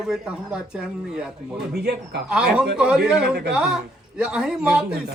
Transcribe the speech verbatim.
हमरा चैन नहीं आत मोर आ हम कहलिए हुनका जे अहीं मात